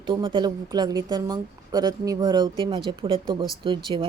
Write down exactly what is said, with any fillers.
तो मग त्याला भूक लागली तर मग परत मी भरवते, माझ्या पुढ्यात तो बसतो जेवायला.